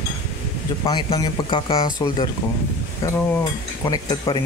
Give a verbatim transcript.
Medyo pangit lang yung pagkaka-solder ko, pero connected pa rin